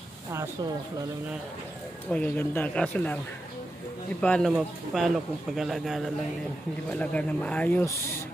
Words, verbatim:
aso, lalo na magaganda. Kaso lang, eh, paano, paano kung pag-alagala lang din, hindi pa alaga na maayos.